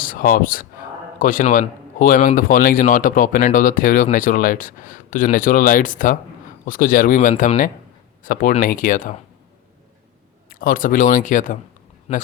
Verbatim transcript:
Hobbes. Question one. Who among the following is not a proponent of the theory of natural lights? तो जो natural lights था उसको Jeremy Bentham ने support नहीं किया था और सभी लोगों ने किया था.